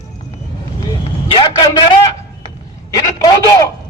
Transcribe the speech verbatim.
ಯಾಕಂದ್ರೆ ಇರ್ಬೋದು